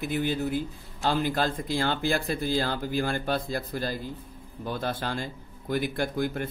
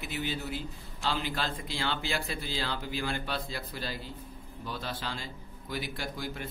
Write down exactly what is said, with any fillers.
दी हुई दूरी हम निकाल सके। यहाँ पे यक्स है तो ये यहाँ पे भी हमारे पास यक्स हो जाएगी। बहुत आसान है, कोई दिक्कत कोई परेशानी